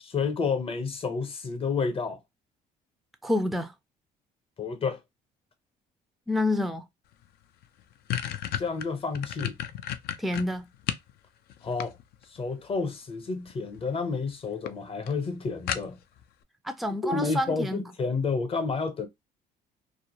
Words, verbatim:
水果没熟时的味道。苦的。不对。那是什么？这样就放弃。甜的。好，熟透时是甜的，那没熟怎么还会是甜的？啊，总共都酸甜苦。甜的，我干嘛要等？